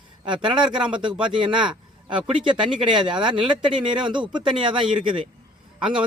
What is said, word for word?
திரடர் கிராமத்துக்கு பார்த்தீங்கன்னா குடிக்க தண்ணி கிடையாது. அதாவது நிலத்தடி நீரே வந்து உப்பு தண்ணியாக தான் இருக்குது. அங்கே